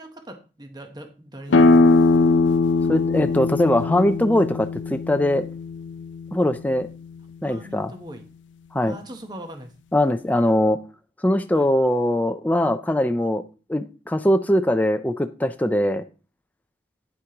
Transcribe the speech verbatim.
方ってだだ誰だろう。それ、えっと、例えばハーミットボーイとかってツイッターでフォローしてないですか？ボーイ。はい。あ、ちょっとそこは分かんないです。わかんないです。あの、その人はかなりもうう仮想通貨で送った人で、